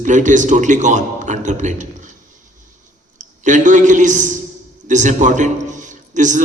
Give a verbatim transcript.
plate is totally gone, under plate. Tendo Achilles, this is important. This is